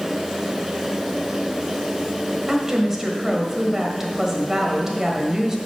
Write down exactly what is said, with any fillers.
After Mister Crow flew back to Pleasant Valley to gather news